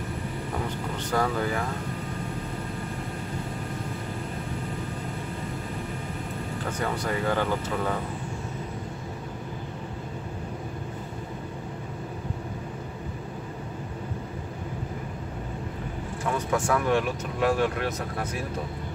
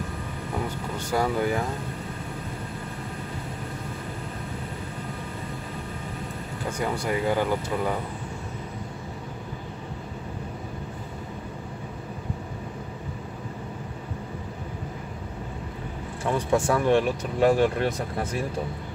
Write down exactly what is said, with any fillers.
Vamos cruzando ya. Casi vamos a llegar al otro lado. Estamos pasando del otro lado del río San Jacinto.